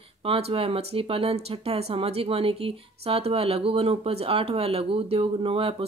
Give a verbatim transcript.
पाँचवा है मछली पालन, छठा है सामाजिक वानिकी, सातवा है लघु वनोपज, आठवा है लघु उद्योग, नौवा है